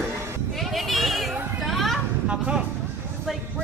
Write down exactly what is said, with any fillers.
Ready? How come? Like